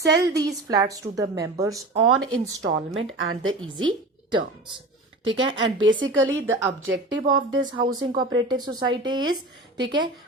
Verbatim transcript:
sell these flats to the members on installment and the easy terms. ठीक है, and basically the objective of this housing cooperative society is, ठीक है,